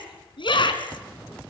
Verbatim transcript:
Yes!